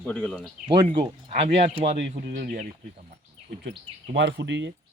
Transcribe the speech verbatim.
গতিকে লনে বইন গো আমি আর তোমার এই ফুটি লিয়ারি করি কাম বুঝছো তোমার ফুটি